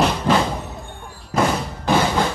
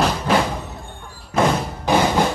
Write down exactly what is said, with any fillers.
(no speech)